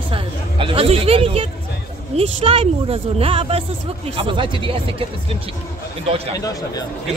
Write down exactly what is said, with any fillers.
Also ich will nicht jetzt nicht schleimen oder so, ne? Aber es ist wirklich so. Aber seid ihr die erste Kette Slim Chick in Deutschland? In Deutschland, ja. Genau.